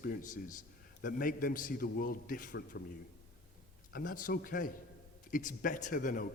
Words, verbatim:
experiences that make them see the world different from you. And that's okay. It's better than okay.